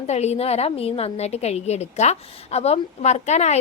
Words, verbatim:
തെളിയുന്ന വരെ മീൻ നന്നായിട്ട് കഴുകിയെടുക്കുക. അപ്പം വറുക്കാനായ